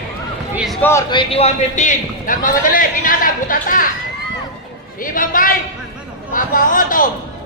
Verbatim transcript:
We score twenty-one fifteen. Nagmamadali, pinata, butata. Ibang bay. Papa Otto.